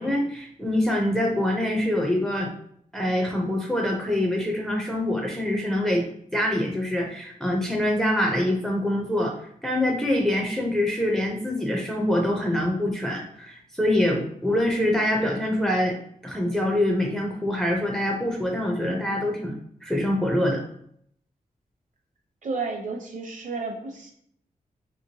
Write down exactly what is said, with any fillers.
因为你想你在国内是有一个呃很不错的可以维持正常生活的，甚至是能给家里就是嗯、呃添砖加瓦的一份工作，但是在这边甚至是连自己的生活都很难顾全，所以无论是大家表现出来很焦虑，每天哭，还是说大家不说，但我觉得大家都挺水深火热的。对，尤其是不喜